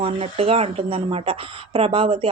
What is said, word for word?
అన్నట్టుగా అంటుందన్నమాట. ప్రభావతి